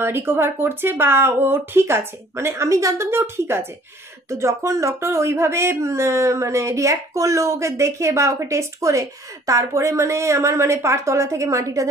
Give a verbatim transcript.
Recover করছে বা ও ঠিক আছে, মানে আমি জানতাম যে ও ঠিক আছে। তো যখন ডক্টর ওইভাবে মানে রিয়াক্ট করলো ওকে দেখে বা ওকে টেস্ট করে, তারপরে মানে আমার মানে পার তলা থেকে মাটিটা